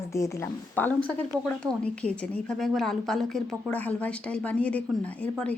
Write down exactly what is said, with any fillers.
দিয়ে দিলাম। পালং শাকের পকোড়া তো অনেক খেয়েছেন, এইভাবে একবার আলু পালকের পকোড়া হালুয়া স্টাইল বানিয়ে দেখুন না। এরপরে